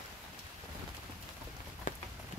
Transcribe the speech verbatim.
(no speech)